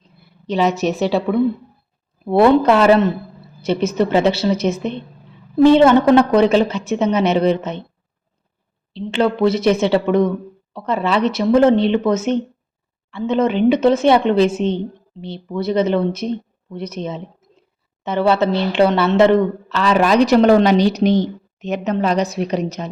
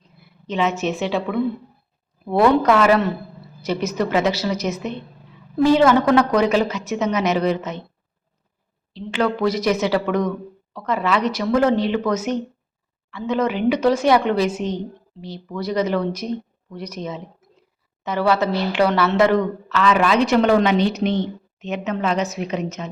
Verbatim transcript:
ఇలా చేసేటప్పుడు ఓంకారం జపిస్తూ ప్రదక్షిణలు చేస్తే మీరు అనుకున్న కోరికలు ఖచ్చితంగా నెరవేరుతాయి. ఇంట్లో పూజ చేసేటప్పుడు ఒక రాగి చెంబులో నీళ్లు పోసి అందులో రెండు తులసి ఆకులు వేసి మీ పూజ గదిలో ఉంచి పూజ చేయాలి. తరువాత మీ ఇంట్లో ఉన్న అందరూ ఆ రాగి చెంబులో ఉన్న నీటిని తీర్థంలాగా స్వీకరించాలి.